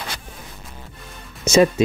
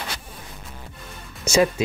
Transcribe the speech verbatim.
Sette